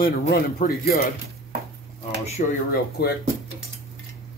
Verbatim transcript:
And running pretty good. I'll show you real quick.